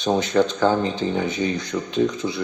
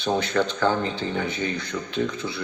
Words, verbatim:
są świadkami tej nadziei wśród tych, którzy